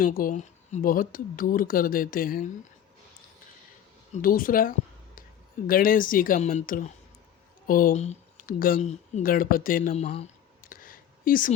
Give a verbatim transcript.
को बहुत दूर कर देते हैं। दूसरा, गणेश जी का मंत्र ओम गं गणपते नमः। इस